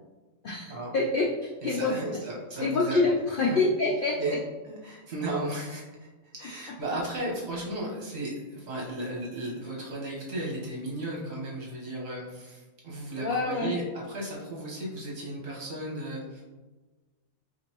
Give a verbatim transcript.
Et moi ça ça ça et me moi ferait qui la croyais. et non, bah, après franchement, c'est enfin le l votre naïveté, elle était mignonne quand même, je veux dire, heu, vous vous la Ouais, ouais. croyez. Après ça prouve aussi que vous étiez une personne, heu